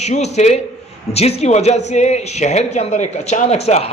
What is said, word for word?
issue थे जिसकी वजह से शहर के अंदर एक अचानक सा